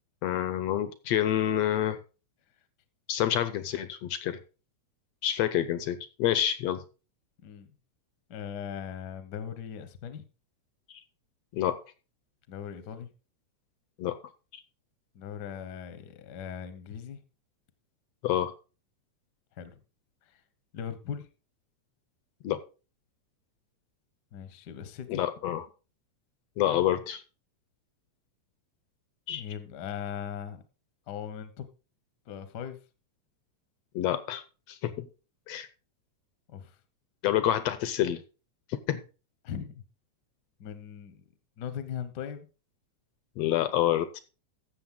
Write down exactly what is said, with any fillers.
آه ممكن آه بس انا مش عارف جنسيته، مشكلة. مش فاكر جنسيته. ماشي يلا. مم. آه دوري اسباني؟ لا. دوري ايطالي؟ لا. دوري آه انجليزي؟ اه. حلو. ليفربول؟ لا. ماشي، يبقى لا. السيتي. اه. لا برضه. يبقى او من توب فايف؟ لا. اوف. جاب لك واحد تحت السلم. من نوتنغهام طيب؟ لا برضه.